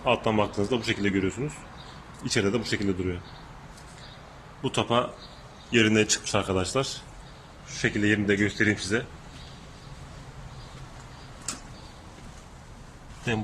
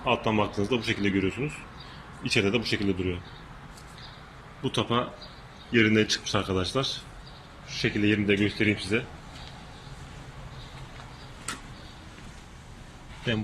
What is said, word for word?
Alttan baktığınızda bu şekilde görüyorsunuz. İçeride de bu şekilde duruyor. Bu tapa yerinden çıkmış arkadaşlar. Şu şekilde yerini de göstereyim size. Ben